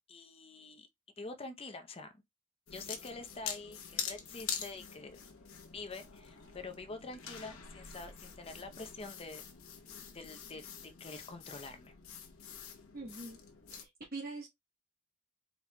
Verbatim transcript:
y, y vivo tranquila, o sea, yo sé que él está ahí, que él existe y que vive, pero vivo tranquila sin, sa- sin tener la presión de, del- de, de querer controlarme. Ujú. Y mira,